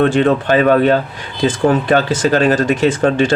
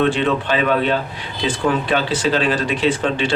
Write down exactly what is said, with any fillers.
Zero five आ गया। तो इसको हम क्या किससे करेंगे, तो देखिए इसका